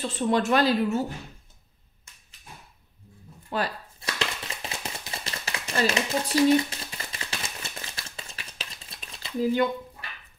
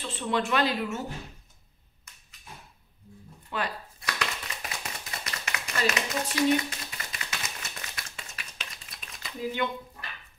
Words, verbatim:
sur ce mois de juin, les loulous. Ouais. Allez, on continue. Les lions.